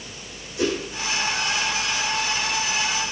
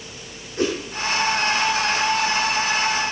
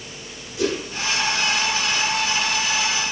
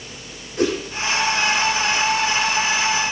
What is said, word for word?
(no speech)